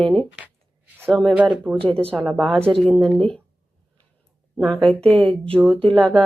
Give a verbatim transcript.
స్వామివారి పూజ అయితే చాలా బాగా జరిగిందండి. నాకైతే జ్యోతిలాగా